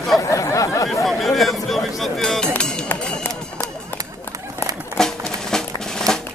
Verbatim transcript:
Die Familie ist, glaube ich, notiert.